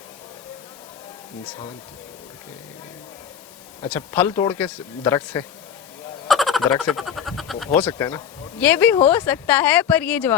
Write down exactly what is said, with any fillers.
इंसान तोड़ के, अच्छा फल तोड़ के दरख्त से, दरख्त से हो सकता है ना? ये भी हो सकता है पर ये जवाब